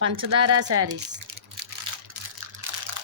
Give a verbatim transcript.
పంచదార శారీస్.